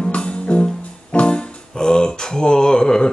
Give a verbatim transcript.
apart.